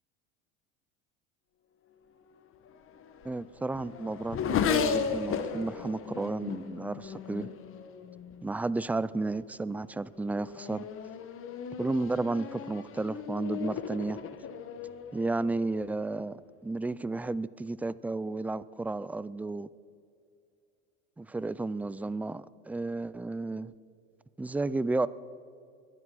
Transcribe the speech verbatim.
آه، بصراحة أنت موضوع كان جامد جدا، وفيلم الحمى الكروية من العيار الثقيل. ما حدش عارف مين هيكسب، ما حدش عارف مين هيخسر. كل مدرب عنده فكر مختلف وعنده دماغ تانية. يعني آه، إنريكي بيحب التيكي تاكا ويلعب كرة على الأرض و- وفرقته منظمة. آه، إنزاجي